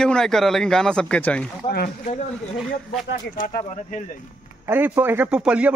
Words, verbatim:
केहू नहीं कर लेकिन गाना सबके चाहिए। अरे एक पपलिया